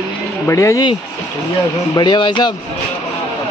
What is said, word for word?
बढ़िया जी, बढ़िया भाई साहब।